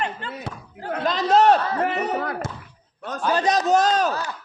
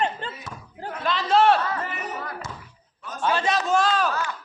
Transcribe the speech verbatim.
Landut. Aja, buang.